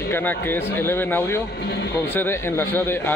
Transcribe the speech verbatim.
que es Eleven Audio, con sede en la ciudad de